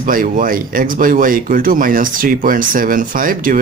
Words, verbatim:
by y, x by y equal to minus three point seven five divided